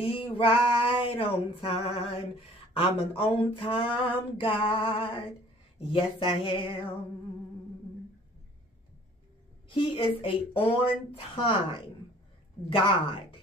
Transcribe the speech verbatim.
Be right on time. I'm an on-time God. Yes, I am. He is a on-time God.